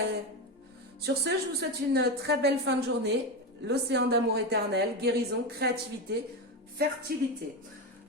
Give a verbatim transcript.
Sur ce, je vous souhaite une très belle fin de journée. L'océan d'amour éternel, guérison, créativité, fertilité.